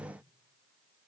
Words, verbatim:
(no speech)